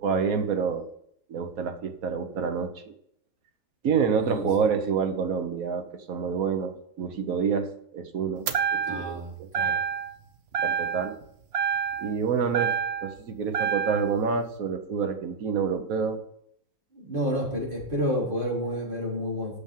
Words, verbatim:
juega bien, pero le gusta la fiesta, le gusta la noche. Tienen otros sí, jugadores sí. igual Colombia, que son muy buenos. Luisito Díaz es uno. Ah, claro. Total. Y bueno, Andrés, no sé si querés acotar algo más sobre el fútbol argentino, europeo. No, no, espero, espero poder ver un muy buen